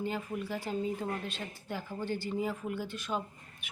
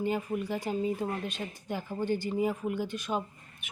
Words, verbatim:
জিনিয়া ফুল গাছ আমি তোমাদের সাথে দেখাবো যে জিনিয়া ফুল গাছে সব